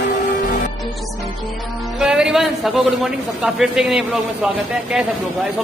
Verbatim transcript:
Hello everyone, सबको good morning. सबका फिर से एक नए ब्लॉग में स्वागत है। कैसे सब लोग?